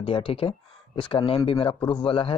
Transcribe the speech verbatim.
दिया, ठीक है। इसका नेम भी मेरा प्रूफ वाला है।